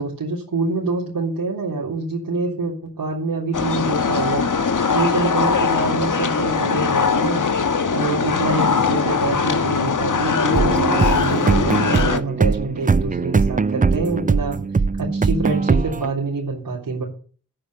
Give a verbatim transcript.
दोस्त है जो स्कूल में दोस्त बनते हैं ना यार, उस जितने फिर बाद में अभी नहीं हो पाए हैं। एक एक दो दो साल में फिर दोस्त चेंज होते हैं ना, तो जितने हंसते थे बैठते थे, जितने मतलब अटैचमेंट एक दूसरे के साथ करते हैं, उतना अच्छी फ्रेंडशिप फिर बाद में नहीं बन पाती। बट